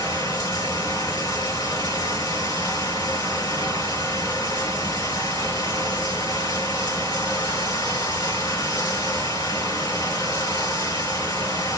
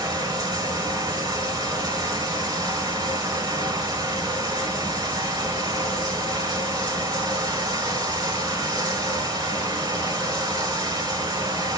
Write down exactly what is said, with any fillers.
(no speech)